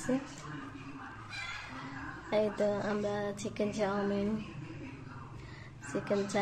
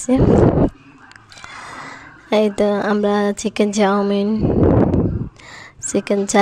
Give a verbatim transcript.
এই তো আমরা চিকেন চাউমিন চিকেন